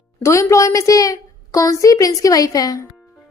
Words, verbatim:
दो एम्प्लॉय में से कौन सी प्रिंस की वाइफ है?